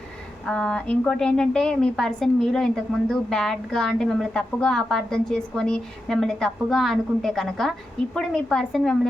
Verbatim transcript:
ఇంకోటి ఏంటంటే మీ పర్సన్ మీలో ఇంతకుముందు బ్యాడ్గా అంటే మిమ్మల్ని తప్పుగా అపార్థం చేసుకొని మిమ్మల్ని తప్పుగా అనుకుంటే కనుక ఇప్పుడు మీ పర్సన్ మిమ్మల్ని